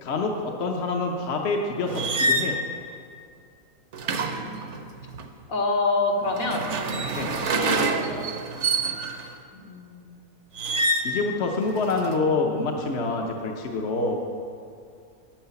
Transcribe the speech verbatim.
간혹 어떤 사람은 밥에 비벼서 먹기도 해요. 어, 그러면 네. 이제부터 스무 번 안으로 못 맞추면 이제 벌칙으로